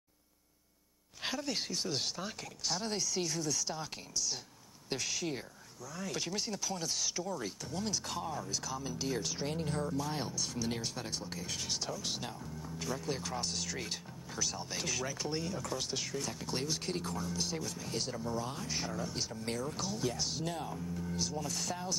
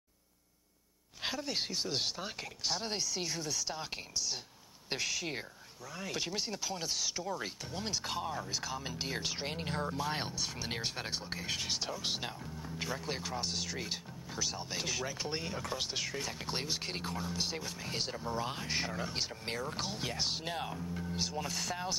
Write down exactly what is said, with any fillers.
How do they see through the stockings? How do they see through the stockings? They're sheer. Right. But you're missing the point of the story. The woman's car is commandeered, stranding her miles from the nearest FedEx location. She's toast? No. Directly across the street, her salvation. Directly across the street? Technically, it was kitty corner, but stay with me. Is it a mirage? I don't know. Is it a miracle? Yes. No. It's one of thousands